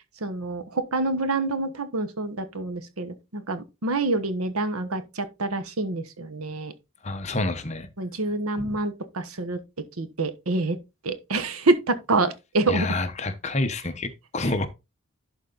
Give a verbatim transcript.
その他のブランドも多分そうだと思うんですけど、なんか前より値段上がっちゃったらしいんですよね。あ、そうなんですね。もう十何万とかするって聞いて、えーって高っって思う。いやー、高いですね、結構。